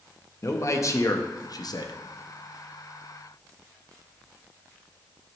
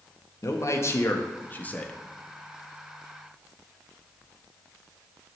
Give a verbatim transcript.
"No lights here," she said.